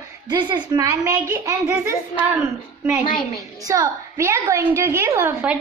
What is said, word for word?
This is my Maggie and this is my Maggie. My Maggie. So we are going to give her birthday